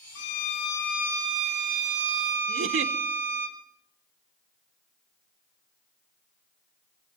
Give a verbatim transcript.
(no speech)